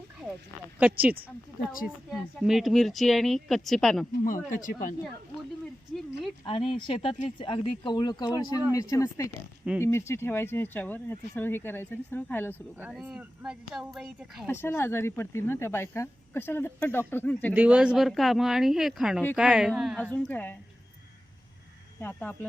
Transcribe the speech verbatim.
कच्चीच कच्चीच मीठ मिरची आणि कच्ची पानं कच्ची पानं ओली मिरची मीठ आणि शेतातली अगदी कवळ कवळशीर मिरची नसते का ती मिरची ठेवायची ह्याच्यावर ह्याचं सगळं हे करायचं आणि सगळं खायला सुरू करायचं. माझी जाऊबाई ते खायला कशाला आजारी पडतील ना त्या बायका, कशाला डॉक्टर दिवसभर काम आणि हे खाणं काय अजून काय आता आपलं